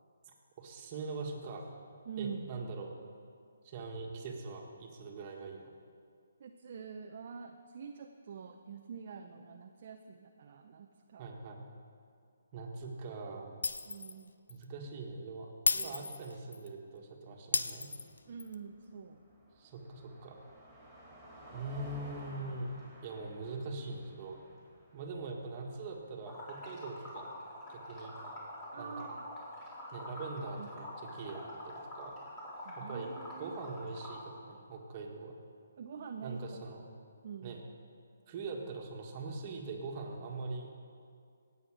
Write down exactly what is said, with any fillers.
おすすめの場所か。うえ、なんん。だろう。ちなみに季節はいつぐらいがいいの？季節は、次ちょっと休みがあるのが夏休みだから、夏か。はいはい。夏か。うん。難しいね。でも、今、秋田に住んでるっておっしゃってましたもんね。うん、そそっかそっか。うーん。いや、もう難しいね、それは。まあでもやっぱ夏だったら、北海道とか逆にう。なんか、ね、ラベンダーとかめっちゃ綺麗だったりとか、やっぱりご飯美味しいからね、北海道は。ご飯なんかそ何食べたの？の、うん。ね、冬だったらその寒すぎてご飯あんまり